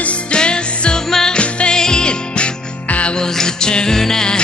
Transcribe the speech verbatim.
Stress of my fate, I was the turnout.